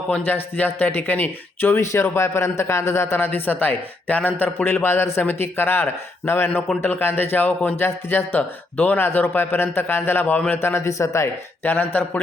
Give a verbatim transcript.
कोण जास्तीत जास्त या ठिकाणी चोवीसशे रुपयापर्यंत कांदा जाताना दिसत आहे। त्यानंतर पुढील बाजार समिती कराड नव्याण्णव क्विंटल कांद्याची आवक होऊन जास्तीत जास्त दोन हजार रुपयापर्यंत कांद्याला भाव मिळताना दिसत आहे। त्यानंतर